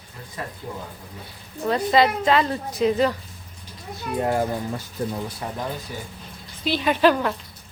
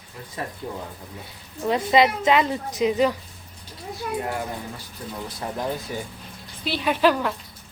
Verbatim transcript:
વરસાદ ચાલુ જ છે જો શિયાળામાં મસ્ત નો વરસાદ આવે છે શિયાળામાં